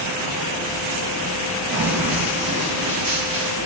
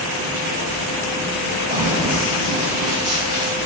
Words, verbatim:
(no speech)